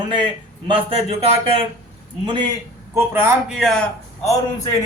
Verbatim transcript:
उन्होंने मस्तक झुकाकर मुनि को प्रणाम किया और उनसे